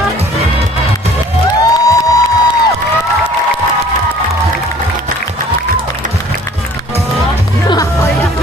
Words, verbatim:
(no speech)